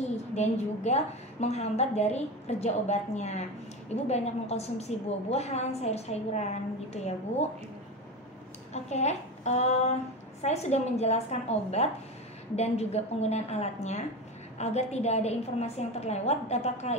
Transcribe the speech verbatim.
dan juga menghambat dari kerja obatnya. Ibu banyak mengkonsumsi buah-buahan, sayur-sayuran gitu ya Bu. Oke, okay, uh, saya sudah menjelaskan obat dan juga penggunaan alatnya. Agar tidak ada informasi yang terlewat, apakah